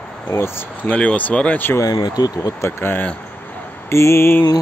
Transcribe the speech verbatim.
Вот налево сворачиваем, и тут вот такая. И